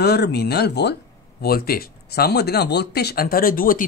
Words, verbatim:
terminal vol voltage. Sama dengan voltage antara dua titik